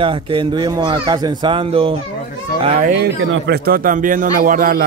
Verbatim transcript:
Que anduvimos acá censando, a él que nos prestó también donde guardarla.